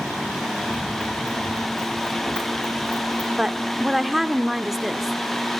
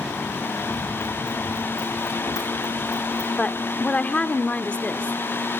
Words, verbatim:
But what I have in mind is this.